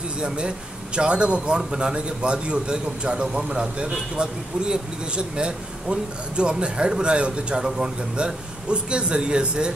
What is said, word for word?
चीज़ें हमें chart of account बनाने के बाद ही होता है कि हम चार्ट ऑफ अकाउंट बनाते हैं। तो उसके बाद फिर पूरी एप्लीकेशन में उन जो हमने हेड बनाए होते हैं चार्ट ऑफ अकाउंट के अंदर, उसके ज़रिए से